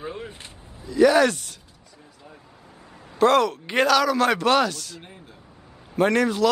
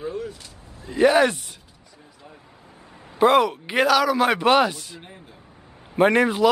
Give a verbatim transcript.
Really? Yes! Bro, get out of my bus! What's your name, though? My name's Lo